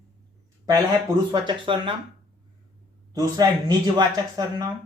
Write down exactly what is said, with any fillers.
पहला है पुरुषवाचक सर्वनाम, दूसरा है निजवाचक सर्वनाम,